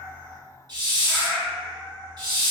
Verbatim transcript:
(no speech)